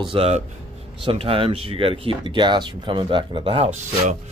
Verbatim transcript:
up, sometimes you got to keep the gas from coming back into the house. So